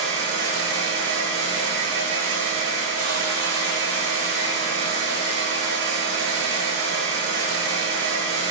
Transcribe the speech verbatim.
(no speech)